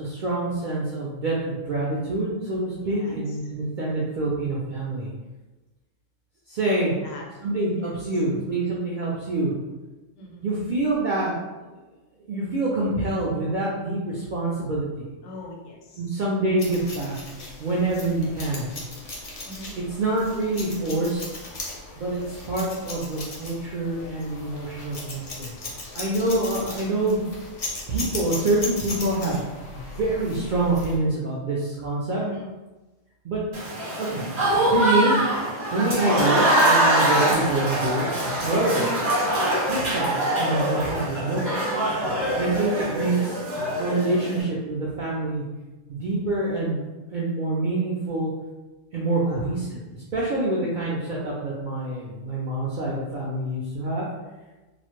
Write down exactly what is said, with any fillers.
a strong sense of debt gratitude, so to speak, in an extended Filipino family. Say something helps you, say something helps you, you feel that you feel compelled with that deep responsibility to someday give back whenever you can. It's not really forced, but it's part of the culture and emotional instinct. I know, uh, I know people, certain people have very strong opinions about this concept, but okay, for me, when I I think it makes our relationship with the family deeper and, and more meaningful and more cohesive, especially with the kind of setup that my my mom's side of the family used to have.